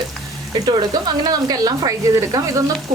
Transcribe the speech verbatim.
ഇട്ട് കൊടുക്കും. അങ്ങനെ നമുക്ക് എല്ലാം ഫ്രൈ ചെയ്തെടുക്കാം. ഇതൊന്ന്